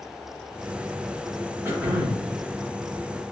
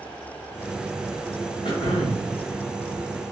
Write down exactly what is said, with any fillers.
(no speech)